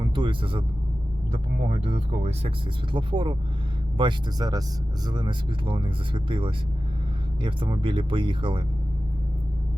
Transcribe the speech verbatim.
Монтується за допомогою додаткової секції світлофору. Бачите, зараз зелене світло у них засвітилось і автомобілі поїхали.